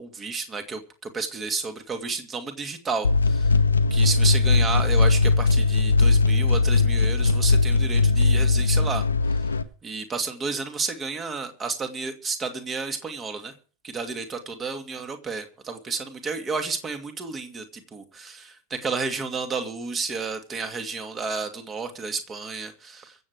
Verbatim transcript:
o visto, né, que eu, que eu pesquisei sobre, que é o visto de nômade digital. Que se você ganhar, eu acho que a partir de dois mil a três mil euros, você tem o direito de residência lá. E passando dois anos você ganha a cidadania, cidadania espanhola, né? Que dá direito a toda a União Europeia. Eu tava pensando muito, eu, eu acho a Espanha muito linda, tipo, tem aquela região da Andalúcia, tem a região da- do norte da Espanha.